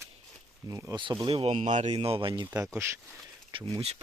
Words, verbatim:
Ну, особливо мариновані також чомусь